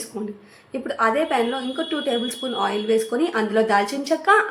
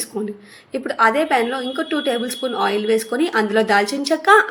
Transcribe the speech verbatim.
వేసుకోండి. ఇప్పుడు అదే ప్యాన్లో ఇంకో టూ టేబుల్ స్పూన్ ఆయిల్ వేసుకొని అందులో దాల్చిన చెక్క